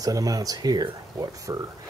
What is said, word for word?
set amounts here. What for